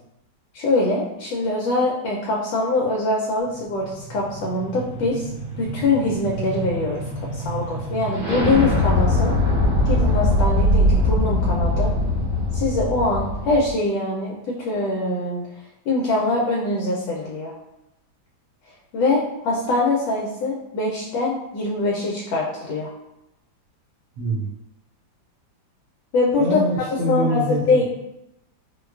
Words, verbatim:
Şöyle, şimdi özel e, kapsamlı özel sağlık sigortası kapsamında biz bütün hizmetleri veriyoruz sağlık olsun. Yani burnunuz kanasa, gidin hastaneye deyin ki burnum kanadı. Size o an her şey yani bütün imkanlar önünüze seriliyor. Ve hastane sayısı beşten yirmi beşe çıkartılıyor. Hmm. Ve burada danışman hazır değil.